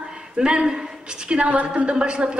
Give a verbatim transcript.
Ben kichkina vaqtimdan boshlab